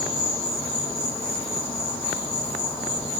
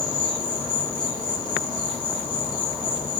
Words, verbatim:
(no speech)